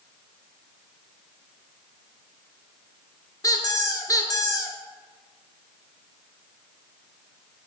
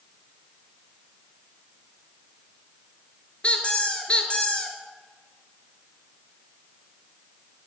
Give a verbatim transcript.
(no speech)